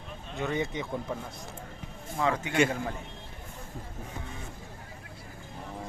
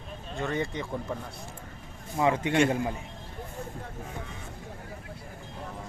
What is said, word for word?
Zero एक एकोणपन्नास मारुती गंगलमाले.